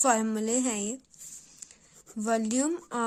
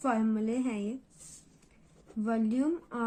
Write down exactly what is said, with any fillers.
फॉर्मूले हैं ये। वॉल्यूम